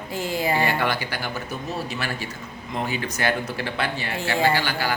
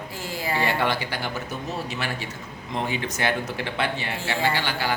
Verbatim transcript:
Iya. Iya, kalau kita nggak bertumbuh gimana kita mau hidup sehat untuk kedepannya? Iya, karena kan langkah-langkah